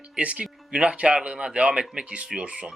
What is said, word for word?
eski günahkarlığına devam etmek istiyorsun.